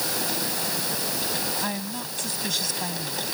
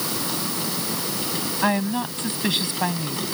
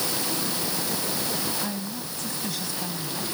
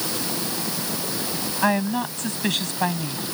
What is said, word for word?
I am not suspicious by nature.